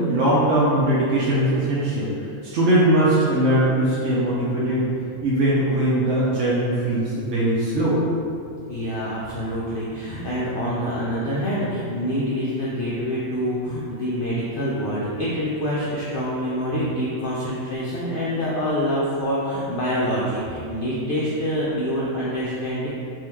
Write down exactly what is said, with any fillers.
Long-term dedication is essential. Student must learn to stay motivated even when the journey feels very slow. Yeah, absolutely. And on the another hand, NEET is the gateway to the medical world. It requires a strong memory, deep concentration, and a love for biology. NEET test uh, your understanding